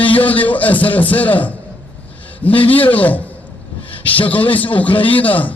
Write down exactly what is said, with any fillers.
Мільйонів ес ер ес ер не вірило, що колись Україна